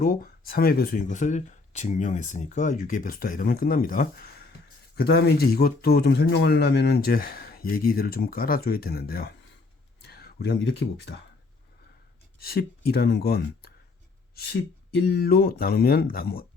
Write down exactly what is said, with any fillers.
삼의 배수인 것을 증명했으니까 육의 배수다 이러면 끝납니다. 그 다음에 이제 이것도 좀 설명하려면은 이제 얘기들을 좀 깔아줘야 되는데요. 우리 한번 이렇게 봅시다. 십이라는 건 십일로 나누면 나머,